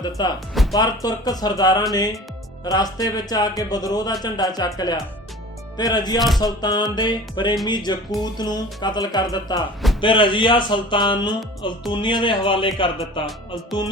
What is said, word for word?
ਦਿੱਤਾ। ਪਰ ਤੁਰਕ ਸਰਦਾਰਾਂ ਨੇ ਰਸਤੇ ਵਿੱਚ ਆ ਕੇ ਵਿਦਰੋਹ ਦਾ ਝੰਡਾ ਚੱਕ ਲਿਆ ਤੇ ਰਜ਼ੀਆ ਸੁਲਤਾਨ ਦੇ ਪ੍ਰੇਮੀ ਯਕੂਤ ਨੂੰ ਕਤਲ ਕਰ ਦਿੱਤਾ ਤੇ ਰਜ਼ੀਆ ਸੁਲਤਾਨ ਨੂੰ ਅਲਤੂਨੀਆ ਦੇ ਹਵਾਲੇ ਕਰ ਦਿੱਤਾ। ਅਲਤੂਨੀ